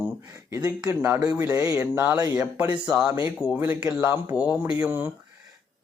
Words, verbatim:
இதுக்கு நடுவிலே என்னால் எப்படி சாமி கோவிலுக்கெல்லாம் போக முடியும்?